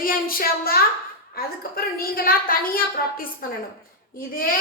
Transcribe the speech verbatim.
இன்ஷா அல்லாஹ். அதுக்கப்புறம் நீங்களா தனியாக ப்ராக்டிஸ் பண்ணணும். இதே